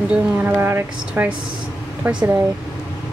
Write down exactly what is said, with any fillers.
I'm doing antibiotics twice, twice a day.